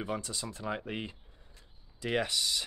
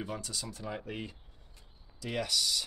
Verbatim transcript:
Move on to something like the D S